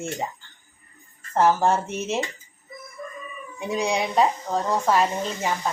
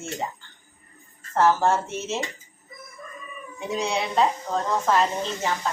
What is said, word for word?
ജീര, സാമ്പാർ ജീരയും അതിന് വേണ്ട ഓരോ സാധനങ്ങളും ഞാൻ